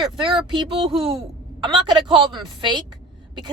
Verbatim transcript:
If there are people who, I'm not going to call them fake,